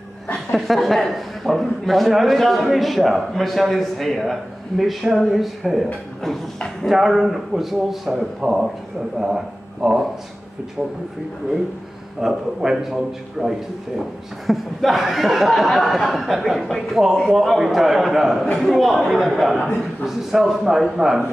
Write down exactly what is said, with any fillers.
Michelle is Michelle. Michelle is here. Michelle is here. Darren was also part of our arts photography group, uh, but went on to greater things. what, what we don't know. What we don't know. He's a self-made man.